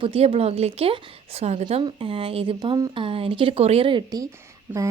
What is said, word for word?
പുതിയ ബ്ലോഗിലേക്ക് സ്വാഗതം. ഇതിപ്പം എനിക്കൊരു കൊറിയർ കിട്ടി.